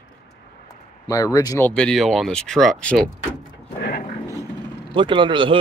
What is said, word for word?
my original video on this truck. So looking under the hood,